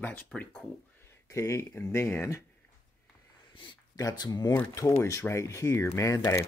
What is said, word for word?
That's pretty cool. Okay, and then got some more toys right here, man, that I